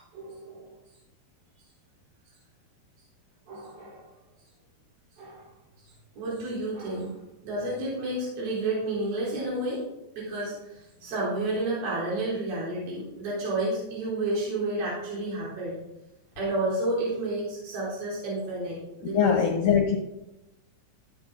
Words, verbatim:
What do you think? Doesn't it make regret meaningless in a way? Because somewhere in a parallel reality, the choice you wish you made actually happened. And also, it makes success infinite Yeah, because exactly.